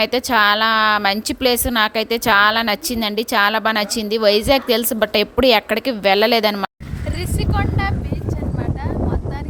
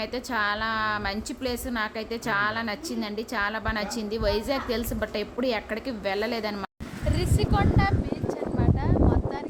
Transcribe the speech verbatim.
అయితే చాలా మంచి ప్లేస్, నాకైతే చాలా నచ్చిందండి, చాలా బాగా నచ్చింది. వైజాగ్ తెలుసు బట్ ఎప్పుడు ఎక్కడికి వెళ్ళలేదన్నమాట. రిషికొండ బీచ్ అనమాట. మొత్తానికి